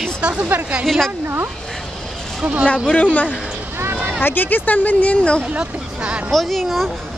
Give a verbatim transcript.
Está súper cañón, la, ¿no? Como la bruma. ¿Aquí qué están vendiendo? Elotes. Oye, no.